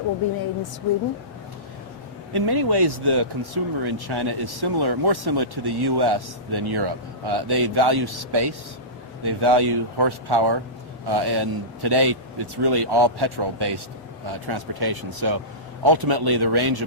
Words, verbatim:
will be made in Sweden. In many ways, the consumer in China is similar, more similar to the U S than Europe. Uh, they value space, they value horsepower, uh, and today it's really all petrol-based uh, transportation. So ultimately, the range of